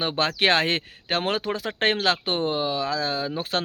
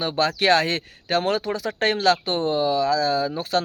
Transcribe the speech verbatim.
बाकी आहे, त्यामुळे थोडासा टाईम लागतो नुकसान